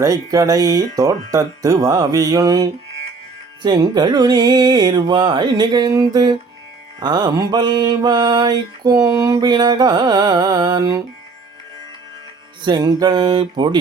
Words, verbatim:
ரைக்கடை தோட்டத்து வாவியுள் செங்கழு நீர் வாய் நிகழ்ந்து ஆம்பல் வாய் கூம்பினகான் செங்கல் பொடி